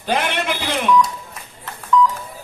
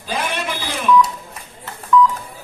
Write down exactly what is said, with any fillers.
வேலையை கட்டிக்கிறோம்.